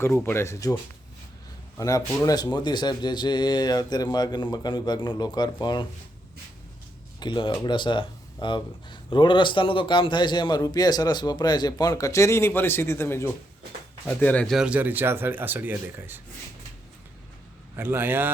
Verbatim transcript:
કરવું પડે છે જો. અને આ પૂર્ણેશ મોદી સાહેબ જે છે એ અત્યારે માર્ગ અને મકાન વિભાગનું લોકાર્પણ કિલો અબડાસા રોડ રસ્તાનું તો કામ થાય છે, એમાં રૂપિયા સરસ વપરાય છે, પણ કચેરીની પરિસ્થિતિ તમે જો અત્યારે જર્જરી ચાર આ સળિયા દેખાય છે. એટલે અહીંયા